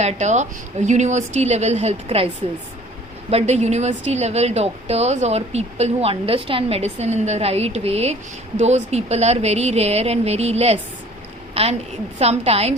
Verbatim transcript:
at a university level health crisis. But the university level doctors or people who understand medicine in the right way, those people are very rare and very less. And sometimes